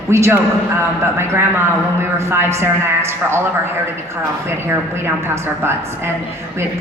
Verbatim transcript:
We joke, um, but my grandma, when we were five, Sarah and I asked for all of our hair to be cut off. We had hair way down past our butts, and we had